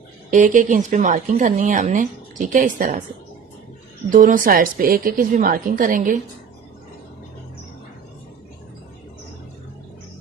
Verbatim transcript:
एक एक इंच पे मार्किंग करनी है हमने, ठीक है। इस तरह से दोनों साइड्स पे एक एक इंच पे मार्किंग करेंगे।